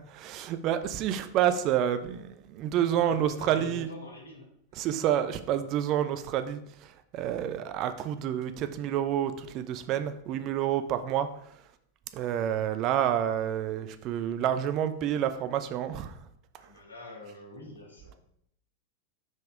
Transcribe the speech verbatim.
Bah, si je passe euh, deux ans en Australie, Deux ans dans les villes. c'est ça, je passe deux ans en Australie euh, à coût de quatre mille euros toutes les deux semaines, huit mille euros par mois. Euh, là, euh, je peux largement me payer la formation. Ah bah là, euh, oui, là, ça-